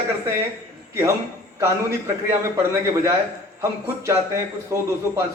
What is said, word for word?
करते हैं कि हम कानूनी प्रक्रिया में पढ़ने के बजाय हम खुद चाहते हैं कुछ सौ दो सौ पाँच